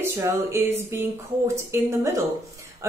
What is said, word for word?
Israel is being caught in the middle.